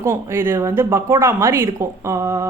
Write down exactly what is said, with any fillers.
இருக்கும். இது வந்து பக்கோடா மாதிரி இருக்கும்.